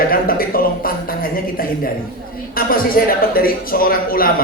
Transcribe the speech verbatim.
Tapi tolong pantangannya kita hindari. Apa sih saya dapat dari seorang ulama?